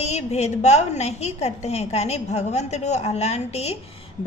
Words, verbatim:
ఈ భేదభాव नहीं करते हैं కానీ భగవంతుడు అలాంటి